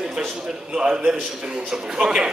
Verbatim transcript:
If I shoot it, no, I'll never shoot an ultra book. Okay.